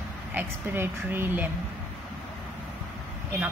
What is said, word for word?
expiratory limb in